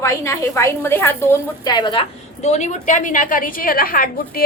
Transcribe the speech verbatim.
Wine आहे. Wine मध्ये ह्या दोन बुट्ट्या आहे बघा. दोन्ही बुट्ट्या मीनाकारीचे, याला हात बुट्टी